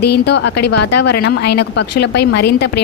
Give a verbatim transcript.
దీంతో అక్కడి వాతావరణం ఆయనకు పక్షులపై మరింత ప్రేమ